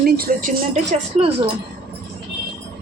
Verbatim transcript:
నుంచి వచ్చిందంటే chest loose